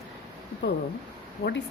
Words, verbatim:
இப்போது what is